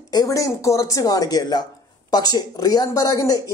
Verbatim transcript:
എവിടെയും കുറച്ച് കാണുകയല്ല. പക്ഷേ റിയാൻ പരാഗിന്റെ